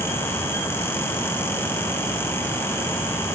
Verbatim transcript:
(no speech)